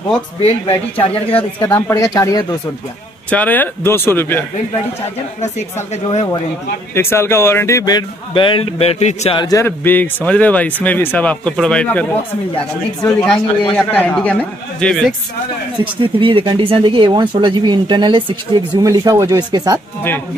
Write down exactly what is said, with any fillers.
Box belt battery charger के साथ इसका दाम पड़ेगा चार हजार दो सौ रुपया। चार हजार दो सौ रुपया बेल्ट बैटरी चार्जर प्लस एक साल का जो है वारंटी। एक साल का warranty belt belt battery charger bag समझ रहे भाई, इसमें भी सब आपको प्रोवाइड कर बॉक्स मिल जाएगा। नेक्स्ट जो दिखाएंगे ये आपका हैंडीकैम है जी सिक्स सिक्सटी थ्री कंडीशन देखिए ए वन सोलह जीबी इंटरनल है, सिक्सटी एक जूम में लिखा हुआ जो इसके साथ